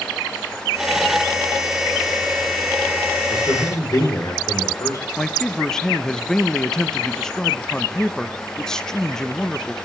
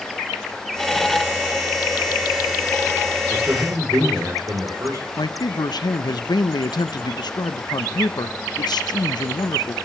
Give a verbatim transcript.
Mister Haynes been there from the first? My feverish hand has vainly attempted to describe upon paper its strange and wonderful